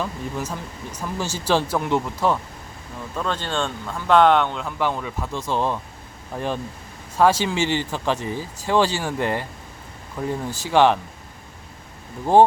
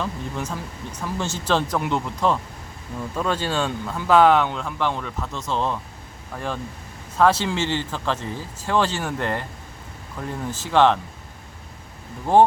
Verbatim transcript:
일 분 삼 분 십 초 정도부터 떨어지는 한 방울 한 방울을 받아서 과연 사십 밀리리터까지 채워지는데 걸리는 시간, 그리고